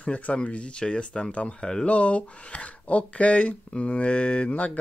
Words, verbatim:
Jak sami widzicie, jestem tam. Hello. Ok.